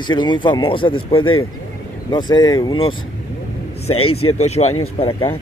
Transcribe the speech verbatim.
Hicieron muy famosas después de, no sé, unos seis, siete, ocho años para acá.